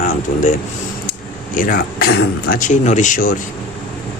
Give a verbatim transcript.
unde era acei norișori